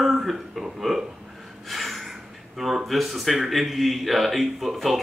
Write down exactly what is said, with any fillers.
This is the standard Indy uh, eight foot filter.